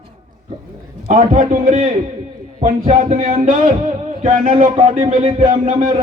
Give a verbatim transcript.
આઠા ડુંગરી પંચાયતની અંદર કેનેલો કાઢી મેલી તે એમને